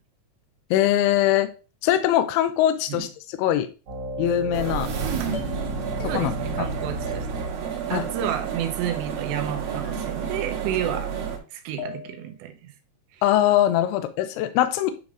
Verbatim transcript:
へえ、それってもう観光地うん。としてすごい有名なとこなの？そうですね、観光地として。あ、夏は湖の山を楽しんで、冬はスキーができるみたいです。ああ、なるほど。え、それ夏に